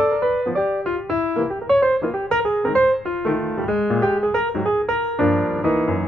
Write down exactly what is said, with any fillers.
(no speech)